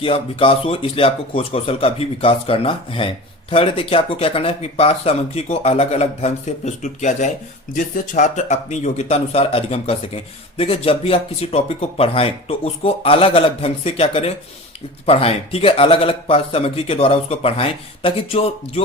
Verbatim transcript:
का विकास हो, इसलिए आपको खोज कौशल का भी विकास करना है। थर्ड देखिए आपको क्या करना है कि पाठ सामग्री को अलग अलग ढंग से प्रस्तुत किया जाए जिससे छात्र अपनी योग्यता अनुसार अधिगम कर सकें। देखिए जब भी आप किसी टॉपिक को पढ़ाएं तो उसको अलग अलग ढंग से क्या करें, पढ़ाएं, ठीक है, अलग अलग पाठ सामग्री के द्वारा उसको पढ़ाएं ताकि जो जो